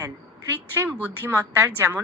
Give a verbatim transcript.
কৃত্রিম বুদ্ধিমত্তার যেমন